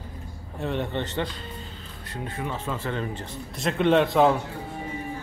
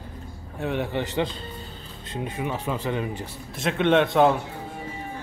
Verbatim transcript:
Evet arkadaşlar. Şimdi şunun asansöre bineceğiz. Teşekkürler, sağ olun.